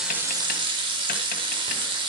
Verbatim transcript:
(no speech)